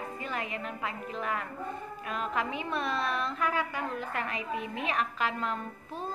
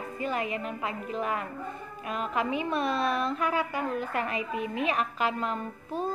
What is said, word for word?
layanan panggilan. Kami mengharapkan lulusan I T ini akan mampu